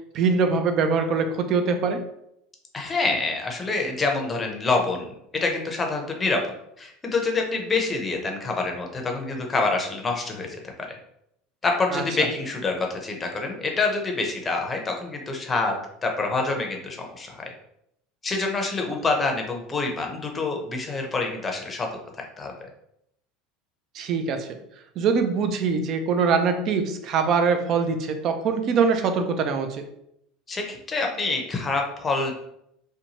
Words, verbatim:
ভিন্নভাবে ব্যবহার করলে ক্ষতি হতে পারে? হ্যাঁ, আসলে যেমন ধরেন লবণ, এটা কিন্তু সাধারণত নিরাপদ। কিন্তু যদি আপনি বেশি দিয়ে দেন খাবারের মধ্যে, তখন কিন্তু খাবার আসলে নষ্ট হয়ে যেতে পারে। তারপর যদি আচ্ছা। বেকিং সোডার কথা চিন্তা করেন, এটা যদি বেশি দেওয়া হয়, তখন কিন্তু স্বাদ, তারপর হজমে কিন্তু সমস্যা হয়। সেজন্য আসলে উপাদান এবং পরিমাণ দুটো বিষয়ের পরে কিন্তু আসলে সতর্ক থাকতে হবে। ঠিক আছে। যদি বুঝি যে কোনো রান্নার টিপস খাবারে ফল দিচ্ছে, তখন কি ধরনের সতর্কতা নেওয়া উচিত? সেক্ষেত্রে আপনি খারাপ ফল